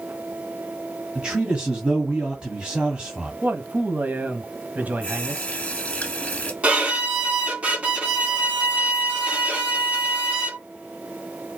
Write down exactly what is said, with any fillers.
and treat us as though we ought to be satisfied. What a fool I am, rejoined Highness.